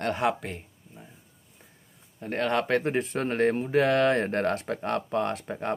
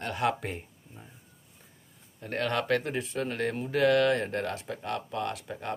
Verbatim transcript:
L H P. Nah, dari L H P itu disusun oleh muda ya, dari aspek apa, aspek apa.